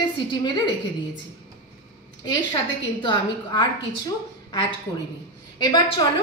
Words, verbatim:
City মেরে রেখে দিয়েছি। এর সাথে কিন্তু আমি আর কিছু অ্যাড করিনি। এবার চলো